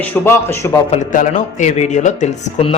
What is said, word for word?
శుభ అశుభ ఫలితాలను ఈ వీడియోలో తెలుసుకుందాం.